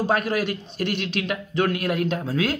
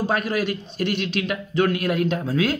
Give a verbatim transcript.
बाँकी रह्यो यति यति तिनवटा जोड्ने यसलाई तिनवटा भनेपछि